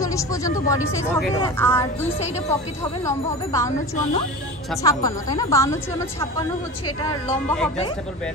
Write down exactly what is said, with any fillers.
চল্লিশ পর্যন্ত body size হবে আর দুই সাইডে পকেট হবে লম্বা হবে বাউন্ন চুয়ান্ন ছাপ্পান্ন তাই না বাউন্ন চুয়ান্ন ছাপ্পান্ন হচ্ছে এটা লম্বা হবে